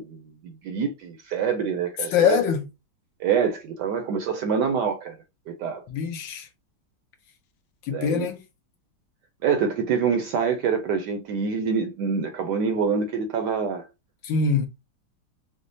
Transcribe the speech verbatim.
de gripe, febre, né, cara? Sério? É, diz que ele tava, começou a semana mal, cara. Coitado. Vixe, que Daí, pena, hein? É, tanto que teve um ensaio que era pra gente ir, ele acabou nem enrolando que ele tava, Sim.